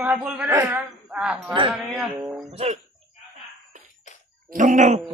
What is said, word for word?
Habol ka na, ha? Ah, wala na yun. Dong, dong.